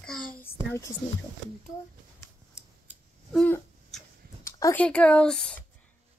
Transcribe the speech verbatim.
Guys, now we just need to open the door. Mm. Okay, girls.